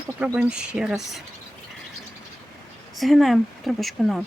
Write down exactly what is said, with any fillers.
Попробуємо ще раз. Згинаємо трубочку на